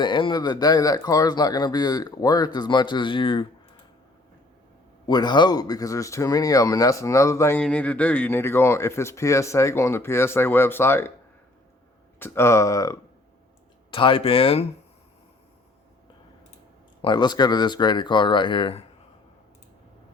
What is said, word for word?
At the end of the day, that car is not going to be worth as much as you would hope, because there's too many of them. And that's another thing you need to do. You need to go on, if it's P S A, go on the P S A website, uh, type in, like, let's go to this graded car right here.